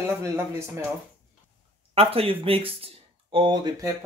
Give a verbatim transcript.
Lovely, lovely smell. After you've mixed all the pepper